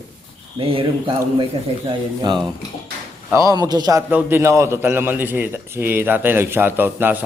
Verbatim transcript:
Mayroong taong may kasaysayan niya. Oo. Ako, magsa-shoutout din ako. Total naman din si, si tatay nag-shoutout na.